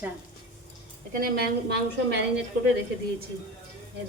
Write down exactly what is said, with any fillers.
এখানে মাংস ম্যারিনেট করে রেখে দিয়েছি।